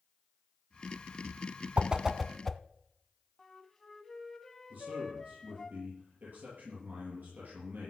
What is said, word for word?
The servants, with the exception of my own especial maid,